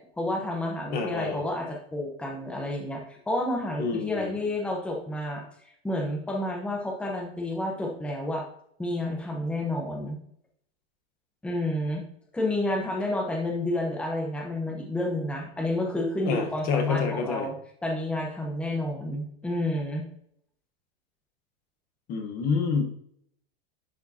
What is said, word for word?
เพราะว่าทางมหาวิทยาลัยเขาก็อาจจะโกงกันหรืออะไรอย่างเงี้ยเพราะว่ามหาวิทยาลัยที่เราจบมาเหมือนประมาณว่าเขาการันตีว่าจบแล้วอะมีงานทำแน่นอนอืมคือมีงานทำแน่นอนแต่เงินเดือนหรืออะไรอย่างเงี้ยมันมันอีกเรื่องนึงนะอันนี้มันคือขึ้นอยู่กับความสามารถของเราแต่มีงานทำแน่นอนอืมอืม